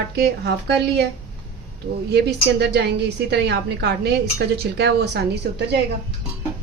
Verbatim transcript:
काट के हाफ कर लिया है, तो ये भी इसके अंदर जाएंगे। इसी तरह आपने काटने, इसका जो छिलका है वो आसानी से उतर जाएगा।